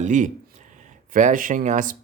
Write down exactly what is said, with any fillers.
ali, fechem as